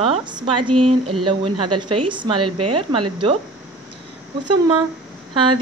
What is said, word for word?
خلاص. بعدين نلون هذا الفيس مال البير مال الدب، وثم هذه